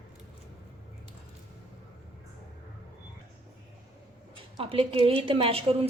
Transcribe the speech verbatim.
आपले केळी इथे मॅश करून